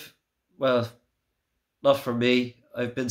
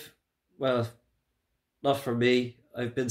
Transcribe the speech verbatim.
well, not for me. I've been